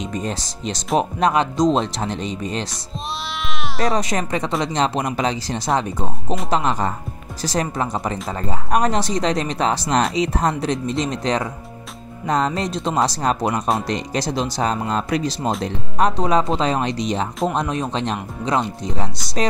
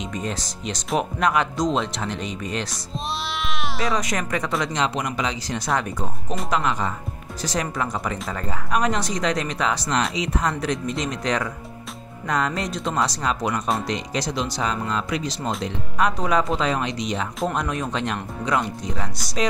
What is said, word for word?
A B S. Yes po, naka-dual channel A B S. Pero syempre katulad nga po ng palagi sinasabi ko, kung tanga ka, sisemplang ka pa rin talaga. Ang kanyang C type ay may taas na eight hundred millimeter na medyo tumaas nga po ng kaunti kaysa doon sa mga previous model, at wala po tayong idea kung ano yung kanyang ground clearance. Pero